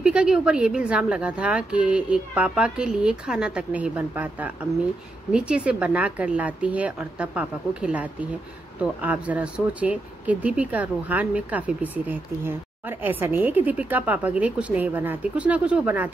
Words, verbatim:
दीपिका के ऊपर ये भी इल्जाम लगा था कि एक पापा के लिए खाना तक नहीं बन पाता, अम्मी नीचे से बना कर लाती है और तब पापा को खिलाती है। तो आप जरा सोचें कि दीपिका रूहान में काफी बिजी रहती हैं और ऐसा नहीं है कि दीपिका पापा के लिए कुछ नहीं बनाती, कुछ ना कुछ वो बनाती